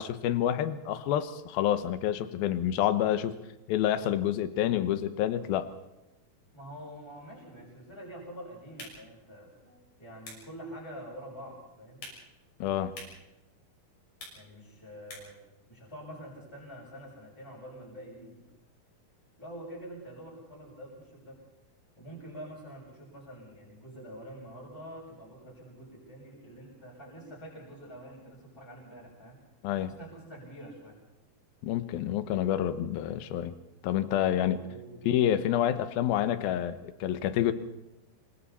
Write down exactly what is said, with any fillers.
اشوف فيلم واحد اخلص خلاص، انا كده شفت فيلم، مش هقعد بقى اشوف ايه اللي هيحصل الجزء التاني والجزء التالت، لا. ما هو ما هو ماشي، ما هي السلسلة دي يعتبر قديمة، فانت يعني كل حاجة ورا بعض، فاهم؟ اه. يعني مش مش هتقعد مثلا تستنى سنة سنتين عقبال ما الباقي يجي. لا هو كده كده انت يا دوبك تخلص ده وتخش في ده. وممكن بقى مثلا تشوف مثلا يعني الجزء الاولاني النهارده، تبقى بكره تشوف الجزء الثاني اللي انت فا... لسه فاكر الجزء الاولاني، انت لسه بتتفرج عليه امبارح، فاهم؟ اي. بس انها قصه كبيره شويه. ممكن ممكن اجرب آه، شويه. طب انت يعني في في نوعيه افلام معينه ك كالكاتيجوري